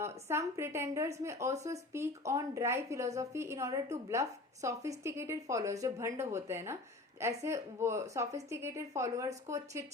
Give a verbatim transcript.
Uh, some pretenders may also speak on dry philosophy in order to bluff sophisticated followers. जो भंड होते हैं ना, ऐसे वो sophisticated followers को चिट